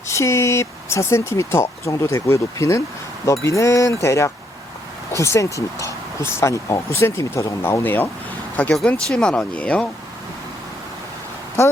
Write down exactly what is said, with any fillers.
십사 센티미터 정도 되고요. 높이는 너비는 대략 구 센티미터 구, 아니 어, 구 센티미터 정도 나오네요. 가격은 칠만 원이에요